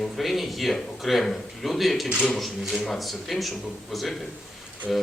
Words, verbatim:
В Україні є окремі люди, які вимушені займатися тим, щоб возити